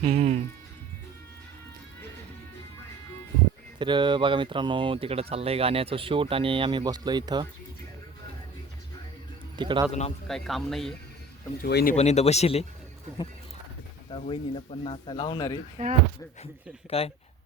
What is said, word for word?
हम्म. तर बघा मित्रांनो, तिकडं चाललंय गाण्याचं शूट आणि आम्ही बसलो इथं. तिकडं अजून आमचं काही काम नाही आहे. तुमची वहिनी पण इथं बसली. आता वहिनीला पण नाचायला लावणार आहे काय.